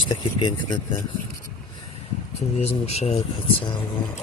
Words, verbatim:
Takie piękne te. Tu jest muszelka cała.